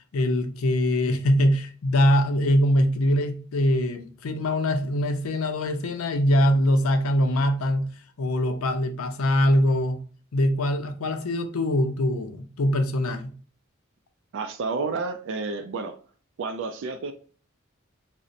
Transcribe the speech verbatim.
el que da, eh, como escribir, este, firma una, una escena, dos escenas y ya lo sacan, lo matan o lo, pa- le pasa algo. ¿De cuál, cuál ha sido tu, tu, tu personaje? Hasta ahora, eh, bueno, cuando hacía